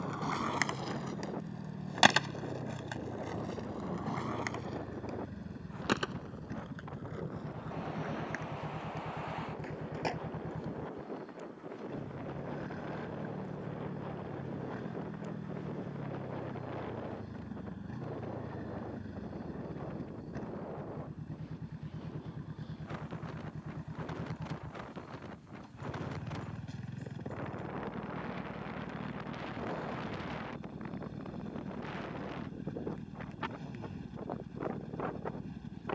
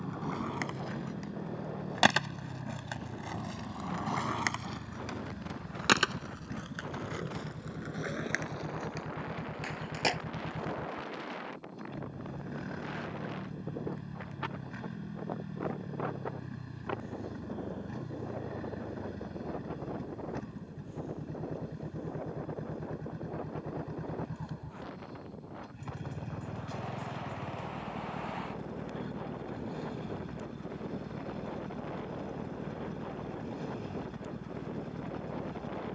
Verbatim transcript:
(no speech)